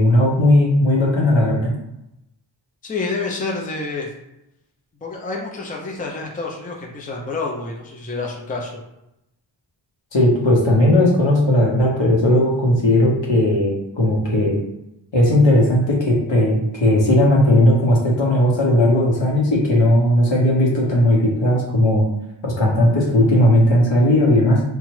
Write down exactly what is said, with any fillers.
Una voz muy, muy bacana, la verdad. Sí, debe ser de... Porque hay muchos artistas allá en Estados Unidos que empiezan en Broadway, no sé si será su caso. Sí, pues también lo desconozco, la verdad, pero solo considero que como que es interesante que, pe- que sigan manteniendo como este tono de voz a lo largo de los años y que no, no se hayan visto tan modificadas como los cantantes que últimamente han salido y demás.